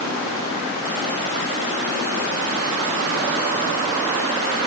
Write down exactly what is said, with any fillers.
(no speech)